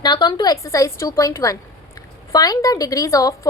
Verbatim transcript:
Now come to exercise two point one. Find the degrees of